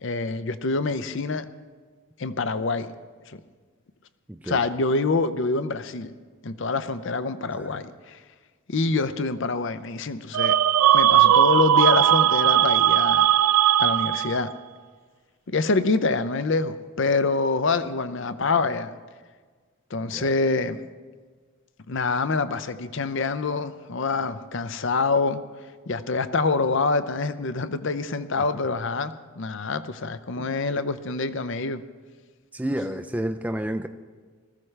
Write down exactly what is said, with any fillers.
Eh, yo estudio medicina en Paraguay. Okay. O sea, yo vivo, yo vivo en Brasil, en toda la frontera con Paraguay. Y yo estudio en Paraguay medicina, entonces me paso todos los días a la frontera para ir a, a la universidad. Ya es cerquita, ya no es lejos, pero joder, igual me da pava ya. Entonces, nada, me la pasé aquí chambeando, joder, cansado. Ya estoy hasta jorobado de, tan, de tanto estar aquí sentado, pero ajá, nada, tú sabes cómo es la cuestión del camello. Sí, a veces el camello